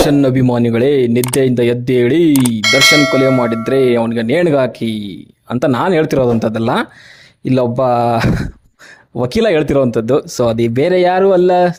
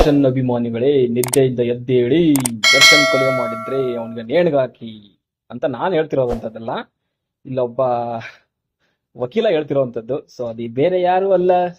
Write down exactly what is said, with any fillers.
ದರ್ಶನ್ ಅಭಿಮಾನಿಗಳೇ, ನಿದ್ದೆಯಿಂದ ಎದ್ದೇಳಿ, ದರ್ಶನ್ ಕೊಲೆ ಮಾಡಿದ್ರೆ ಅವನಿಗೆ ನೇಣಿಗಾಕಿ ಅಂತ ನಾನು ಹೇಳ್ತಿರೋದಂಥದ್ದಲ್ಲ, ಇಲ್ಲೊಬ್ಬ ವಕೀಲ ಹೇಳ್ತಿರೋವಂಥದ್ದು. ಸೊ ಅದು ಬೇರೆ ಯಾರೂ ಅಲ್ಲ,